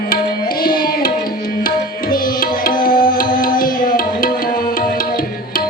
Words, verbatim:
ದೇವರು